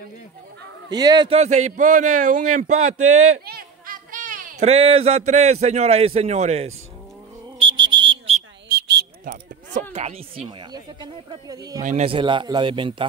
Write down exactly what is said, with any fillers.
Y esto se impone un empate. tres a tres, señoras y señores. Está socadísimo ya. Imagínense la, la desventaja.